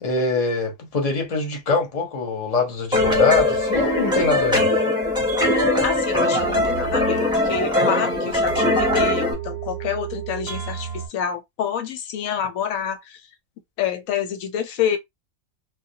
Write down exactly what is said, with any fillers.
é, poderia prejudicar um pouco o lado dos advogados, assim, não tem nada a ver. Assim, eu acho que não tem nada a ver, porque claro que o ChatGPT, ou então qualquer outra inteligência artificial, pode sim elaborar é, tese de defesa,